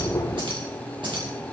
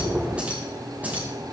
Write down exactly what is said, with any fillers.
(no speech)